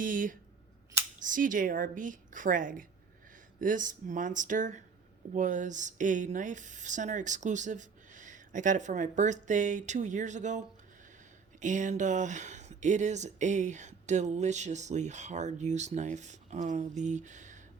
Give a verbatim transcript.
the C J R B Krag. This monster was a Knife Center exclusive. I got it for my birthday two years ago, and uh, it is a deliciously hard use knife. Uh, the